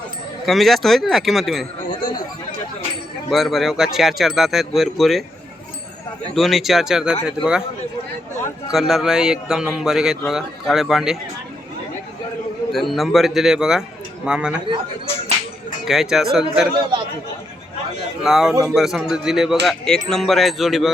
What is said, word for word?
कमी जास्त होईल ना किंमतीमध्ये? बरं बरं. एवढा चार चार दात आहेत बर कोरे, दोन्ही चार चार दात आहेत बघा. कलरला एकदम नंबर एक आहेत बघा, काळे बांडे. नंबर दिले बघा मामानं. घ्यायचं असेल तर नाव नंबर समजा दिले बघा. एक नंबर आहे जोडी बघा.